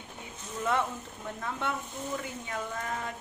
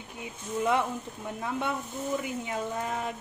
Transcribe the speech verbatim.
sedikit gula untuk menambah gurihnya lagi.